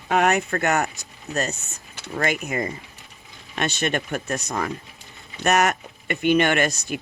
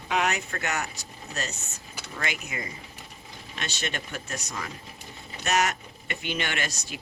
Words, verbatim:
I forgot this right here. I should have put this on. That, if you noticed, you